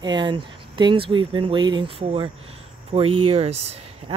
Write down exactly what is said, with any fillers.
and things we've been waiting for for years.